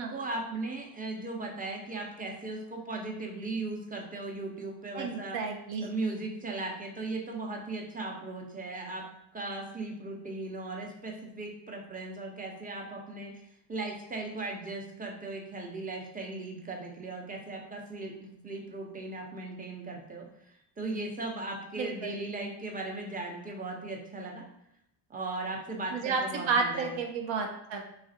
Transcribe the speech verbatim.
को आपने जो बताया कि आप कैसे उसको पॉजिटिवली यूज़ करते हो यूट्यूब पे वैसा एग्ज़ैक्टली। म्यूज़िक चला के, तो ये तो बहुत ही अच्छा अप्रोच है। आपका स्लीप रूटीन और स्पेसिफिक प्रेफ़रेंस और कैसे आप अपने लाइफ़स्टाइल को एडजस्ट करते हो एक हेल्दी लाइफ़स्टाइल लीड करने के लिए और कैसे आपका स्लीप स्लीप रूटीन आप मेंटेन करते हो। तो ये सब आपके बिल्कुल। डेली लाइफ़ के बारे में जान के बहुत ही अच्छा लगा और आपसे बात मुझे करके आपसे बहुत बात मज़ा करके आया। भी बहुत अच्छा